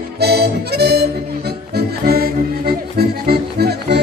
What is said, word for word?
(no speech)